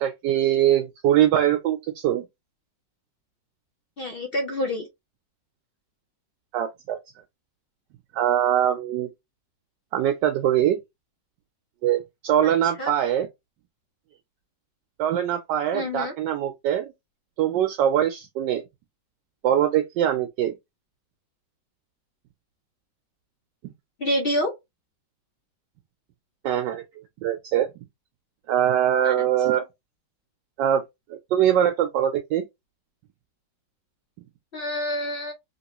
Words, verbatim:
এটা কি ঘুড়ি বা এরকম কিছু? হ্যাঁ, এটা ঘুড়ি। আচ্ছা আচ্ছা। আম, আমি একটা ধরি যে চলে না আচ্ছা। পায়ে, চলে না পায়ে, হুম হুম। ডাকে না মুখে, তবু সবাই শুনে, বলো দেখি আমি কে? রেডিও। হ্যাঁ হ্যাঁ হ্যাঁ, হয়েছে। আচ্ছা। আহ আহ, তুমি এবার একটা ধরো দেখি। হুম